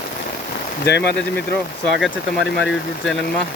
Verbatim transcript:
જય માતાજી મિત્રો, સ્વાગત છે તમારી મારી યુટ્યુબ ચેનલમાં।